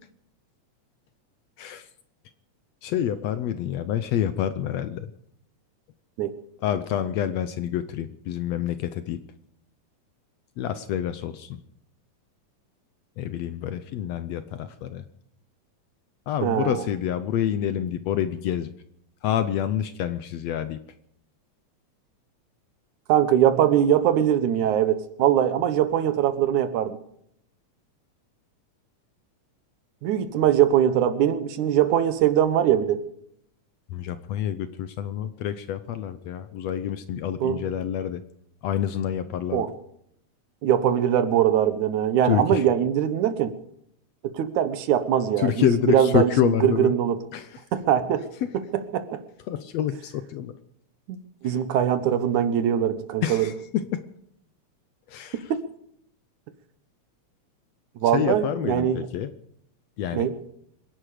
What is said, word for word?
Şey yapar mıydın ya? Ben şey yapardım herhalde. Ne? Abi tamam gel ben seni götüreyim bizim memlekete deyip. Las Vegas olsun. Ne bileyim böyle Finlandiya tarafları. Abi Ha, burasıydı ya buraya inelim deyip orayı bir gezip. Abi yanlış gelmişiz ya deyip. kanka yapabil yapabilirdim ya, evet. Vallahi ama Japonya taraflarına yapardım. Büyük ihtimal Japonya taraf. Benim şimdi Japonya sevdam var ya bir de. Japonya'ya götürürsen onu direkt şey yaparlardı ya. Uzay gemisini bir alıp Bu incelerlerdi. Aynısından yaparlardı. o yapabilirler bu arada harbiden ha. Yani ama Türkiye, yani indirdin derken e, Türkler bir şey yapmaz ya. Türkiye'de Biz direkt biraz daha bizim söküyorlardı böyle. gırgırında olurduk. Aynen. Parçalayıp satıyorlar. Bizim Kayhan tarafından geliyorlar kankalarımız. Şey yapar Vallahi mıydın yani peki? Yani ne?